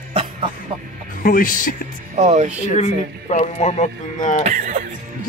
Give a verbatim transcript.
Holy shit. Oh shit. You're gonna need probably more milk than that.